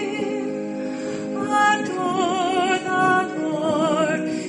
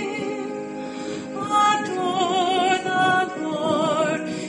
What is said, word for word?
(no speech)